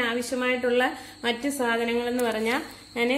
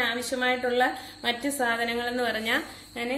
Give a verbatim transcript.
ആവശ്യമായിട്ടുള്ള മറ്റു സാധനങ്ങൾ എന്ന് പറഞ്ഞാൽ ഞാൻ